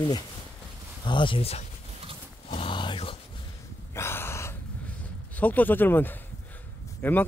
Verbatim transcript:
네. 아, 재밌어. 아, 이거. 야, 속도 조절만 웬만큼